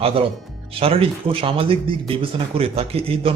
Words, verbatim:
আদালত শারীরিক ও সামাজিক দিক বিবেচনা করে তাকে এই